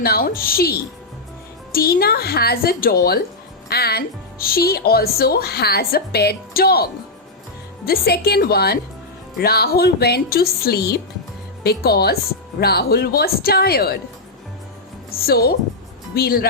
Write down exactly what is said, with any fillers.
Noun she. Tina has a doll and she also has a pet dog. The second one, Rahul went to sleep because Rahul was tired. So we'll write